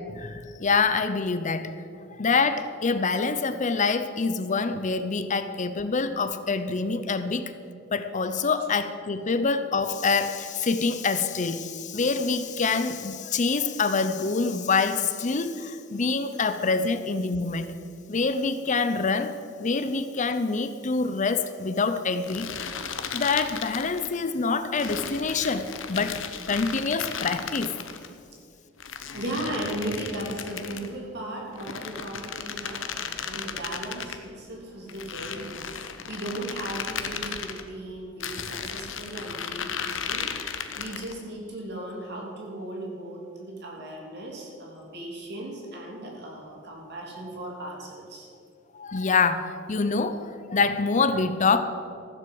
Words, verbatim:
Yeah, I believe that. That a balance of a life is one where we are capable of a dreaming a big, but also are capable of a sitting a still, where we can chase our goal while still being a present in the moment, where we can run, where we can need to rest without a guilt. That balance is not a destination, but continuous practice. Yeah, and maybe that was the beautiful part, learning how to do that. And balance itself is the journey. We don't have to feel routine, feel successful, or feel peaceful. We just need to learn how to hold both with awareness, uh, patience, and uh, compassion for ourselves. Yeah, you know that more we talk